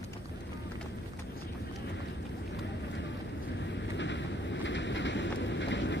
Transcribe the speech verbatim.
(no speech)